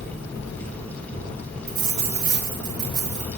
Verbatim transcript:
(no speech)